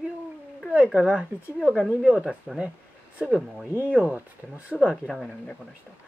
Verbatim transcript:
びょうぐらいかな、いちびょうかにびょう経つとね、すぐもういいよっつってもうすぐ諦めるんで、この人。